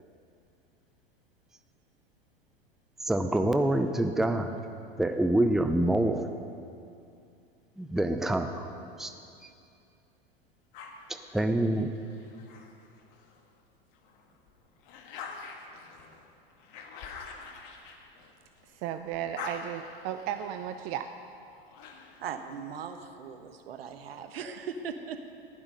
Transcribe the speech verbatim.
So glory to God that we are more than conquerors. Amen. So good. I do. Oh, Evelyn, what you got? A mouthful is what I have.